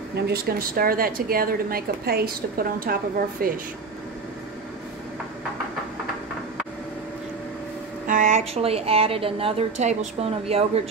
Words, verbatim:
And I'm just going to stir that together to make a paste to put on top of our fish. I actually added another tablespoon of yogurt